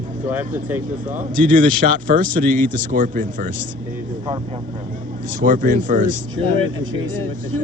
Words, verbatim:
Do I have to take this off? Do you do the shot first, or do you eat the scorpion first? Scorpion first. Scorpion first. Chew it and chase it with the